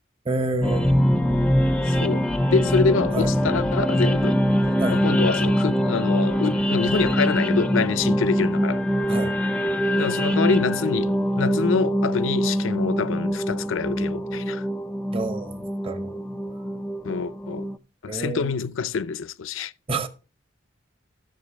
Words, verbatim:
えー、そう。で、それでまあ落ちたら全部、はい。今度はそのく、あの、う日本には帰らないけど、来年進級できるんだから。だはい。からその代わりに夏に、夏の後に試験を多分ふたつくらい受けようみたいな。ああ、なるほそう戦闘ど。え民族化してるんですよ、少し。ー